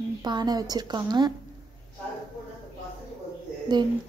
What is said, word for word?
பானை வச்சுருக்காங்க. தென்